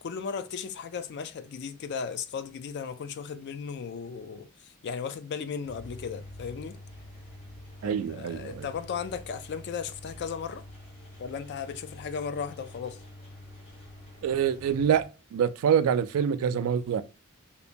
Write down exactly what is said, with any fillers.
كل مرة اكتشف حاجة في مشهد جديد كده، اسقاط جديد انا ما كنتش واخد منه، يعني واخد بالي منه قبل كده، فاهمني؟ ايوه آه، انت ايوه. برضو عندك افلام كده شفتها كذا مرة، ولا انت بتشوف الحاجة مرة واحدة وخلاص؟ أه لا، بتفرج على الفيلم كذا مرة.